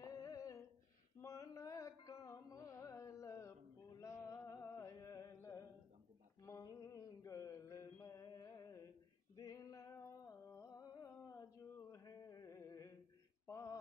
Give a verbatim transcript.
मन कमल फुलायल मंगलमय दिन आजु है।